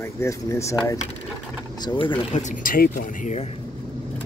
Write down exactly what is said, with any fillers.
like this from inside. So we're going to put some tape on here.